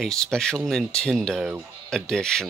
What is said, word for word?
a special Nintendo edition.